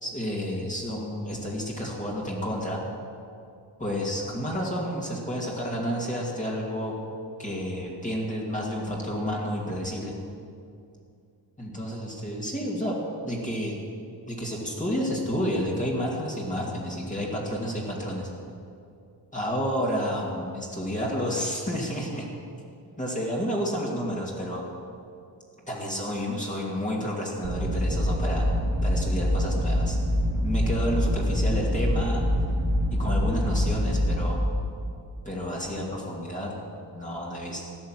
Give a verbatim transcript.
eh, son estadísticas jugándote en contra, pues con más razón se pueden sacar ganancias de algo que tiende más de un factor humano y predecible. Entonces, este, sí, o sea, de que, de que se estudia, se estudia, de que hay márgenes, hay márgenes, y que hay patrones, hay patrones. Ahora, estudiarlos, no sé, a mí me gustan los números, pero también soy, soy muy procrastinador y perezoso para, para estudiar cosas nuevas. Me quedo en lo superficial del tema y con algunas nociones, pero, pero así a profundidad, no, no he visto.